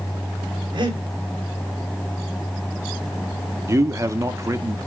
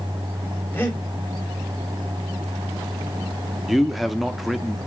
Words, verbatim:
You have not written